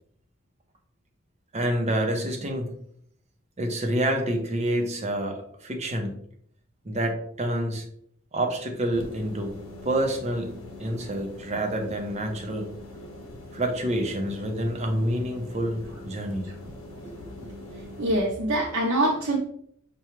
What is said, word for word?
and uh, resisting its reality creates a fiction that turns obstacle into personal insult rather than natural fluctuations within a meaningful journey. Yes, the anarchic